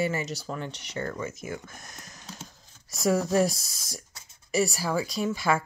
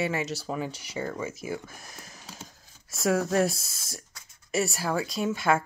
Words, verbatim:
and I just wanted to share it with you. So this is how it came packed.